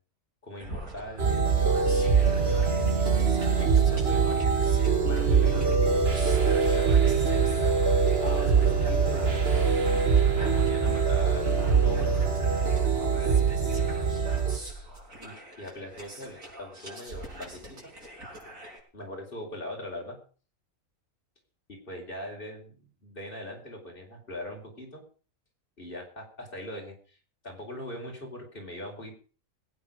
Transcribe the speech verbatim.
como inmortal. Y a Play dos aunque medio basiquito. Mejor estuvo con la otra, la verdad. Y pues ya de, de ahí en adelante lo podían explorar un poquito y ya ah, hasta ahí lo dejé. Tampoco lo jugué mucho porque me iba un poquito